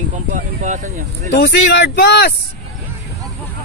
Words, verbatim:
Impasan niya. Tusing hard pass!